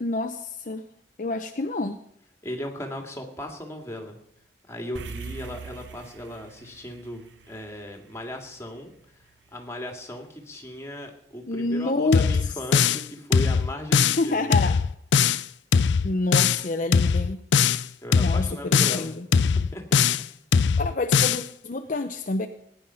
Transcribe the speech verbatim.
Nossa, eu acho que não. Ele é um canal que só passa novela. Aí eu vi ela, ela, passa, ela assistindo é, Malhação, a Malhação que tinha o primeiro amor da minha Nossa. infância, que foi a Marjorie. Nossa, ela é linda, hein? Eu era Não, eu apaixonado super por ela. entendo. Ela participou dos Mutantes também.